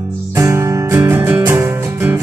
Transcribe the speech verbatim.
(no speech)